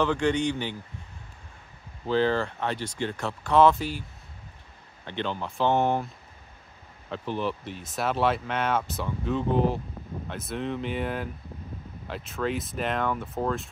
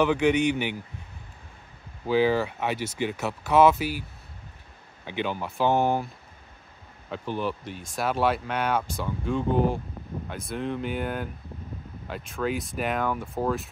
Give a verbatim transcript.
Love a good evening where I just get a cup of coffee, I get on my phone, I pull up the satellite maps on Google, I zoom in, I trace down the forest